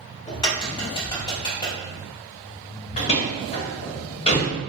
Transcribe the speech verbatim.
(no speech)